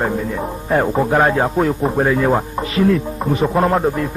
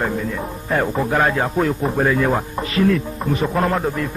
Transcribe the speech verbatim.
Ko garaji akoye ko gbele nyewa shini muso kono ma do be